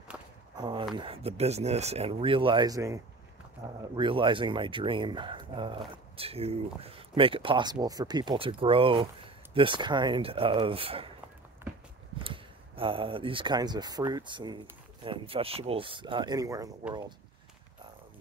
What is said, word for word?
on the business and realizing uh, realizing my dream uh, to make it possible for people to grow this kind of uh, these kinds of fruits and, and vegetables uh, anywhere in the world. Um,